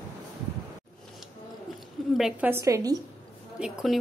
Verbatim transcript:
breakfast ready, এক্ষুনি